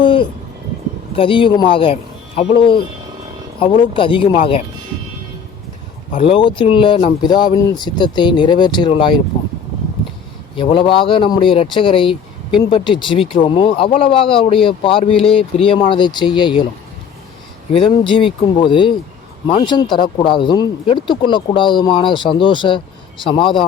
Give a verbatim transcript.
கதியுகமாக அவ்வளவு அவ்வளவுக்கு அதிகமாக பரலோகத்தில் உள்ள நம் பிதாவின் சித்தத்தை நிறைவேற்றுகிறவர்களாயிருப்போம். எவ்வளவாக நம்முடைய இரட்சகரை பின்பற்றி ஜீவிக்கிறோமோ அவ்வளவாக அவருடைய பார்வையிலே பிரியமானதை செய்ய இயலும். இவ்விதம் ஜீவிக்கும்போது மனுஷன் தரக்கூடாததும் எடுத்துக்கொள்ளக்கூடாததுமான சந்தோஷ சமாதானம்